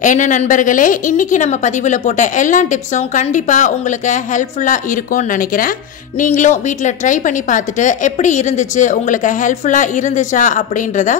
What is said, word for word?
என்ன நண்பர்களே, இன்னைக்கு நம்ம பதிவுல போட்ட எல்லா டிப்ஸும் கண்டிப்பா உங்களுக்கு ஹெல்ப்ஃபுல்லா இருக்கும்னு நினைக்கிறேன். நீங்களும் வீட்ல ட்ரை பண்ணி பார்த்துட்டு எப்படி இருந்துச்சு, உங்களுக்கு ஹெல்ப்ஃபுல்லா இருந்துச்சா அப்படின்றத